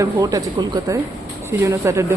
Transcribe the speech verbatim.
vote আছে কলকাতায়, সেই জন্য স্যাটারডে